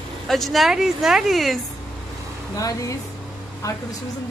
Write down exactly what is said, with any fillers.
Acı neredeyiz? Neredeyiz? Neredeyiz? Arkadaşımızın